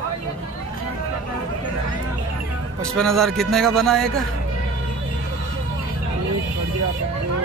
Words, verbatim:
पचपन हजार कितने का बना एक?